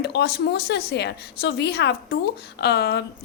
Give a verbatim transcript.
osmosis here. So we have to uh,